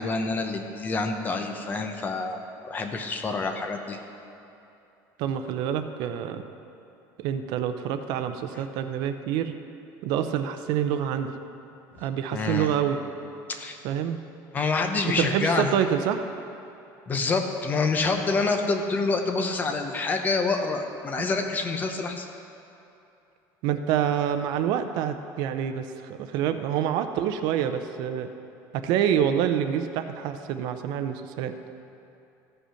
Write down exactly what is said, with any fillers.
بقى إن أنا الإنجليزي عندي ضعيف فاهم، فما باحبش أتفرّج على الحاجات دي. طب ما خلّي بالك أنت لو اتفرّجت على مسلسلات أجنبية كتير، ده أصلًا حسِّن اللغة عندي، آآ بيحسِّن إمم. اللغة أوي، فاهم؟ ما هو ما حدش أنت بتحب بيشجّعني. الsubtitle صح؟ بالضبط، ما هو مش هافضل أنا أفضل طول الوقت باصص على الحاجة وأقرا، ما أنا عايز أركّز في المسلسل أحسن. ما أنت مع الوقت هت يعني بس خ خلّي بالك هو مع الوقت طويل شوية، بس هتلاقي والله الإنجليزي بتاعك اتحسّن مع سماع المسلسلات.